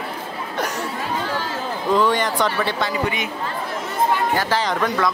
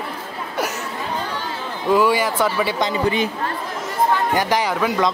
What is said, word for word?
ओ यहाँ चटपटे पानीपुरी यहाँ दाइहरु पनि भ्लग